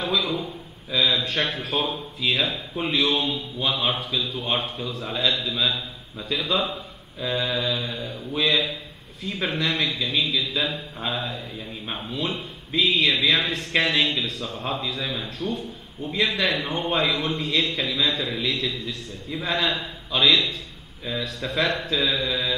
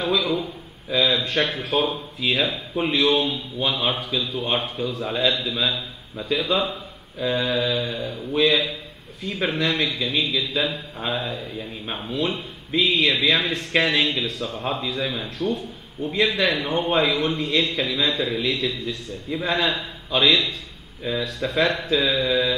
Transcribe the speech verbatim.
واقروا بشكل حر فيها كل يوم one article two articles على قد ما ما تقدر. وفي برنامج جميل جدا يعني معمول بيعمل سكاننج للصفحات دي زي ما هنشوف، وبيبدا ان هو يقول لي ايه الكلمات الريليتد للسات. يبقى انا قريت استفدت